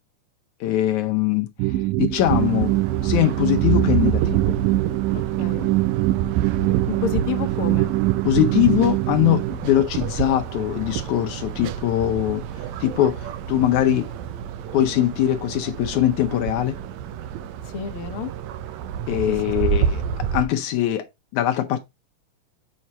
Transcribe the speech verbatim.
Ehm, diciamo sia in positivo che in negativo. Okay. In positivo come? Positivo, hanno velocizzato il discorso, tipo tipo tu magari puoi sentire qualsiasi persona in tempo reale Sì, è vero. Sì, sì. ehm, a anche se dall'altra par